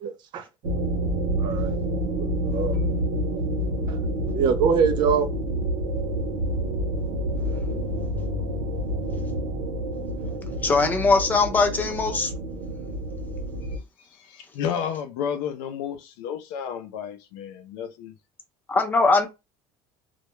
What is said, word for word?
Yes. All right. Uh, yeah, go ahead, y'all. So, any more sound bites, Amos? No, brother, no more, no sound bites, man. Nothing. I know. I.